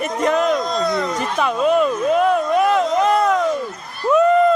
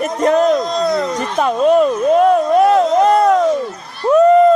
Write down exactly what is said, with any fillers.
Cita, oh, oh, oh.